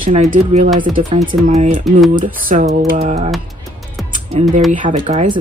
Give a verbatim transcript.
and I did realize the difference in my mood. So uh and there you have it, guys.